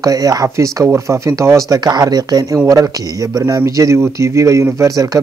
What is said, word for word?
ee xafiiska warfaafinta hoosta ka xariiqeen in wararkii iyo barnaamijyadii uu T V-ga Universal